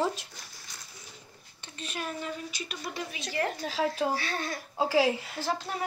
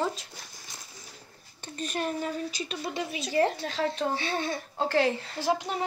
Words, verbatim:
Takže nevím, či to bude vidět. Nechaj to. OK. Zapneme